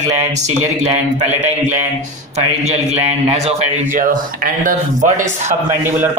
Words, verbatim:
gland, ciliary gland, palatine gland, pharyngeal gland, nasopharyngeal, and the what is submandibular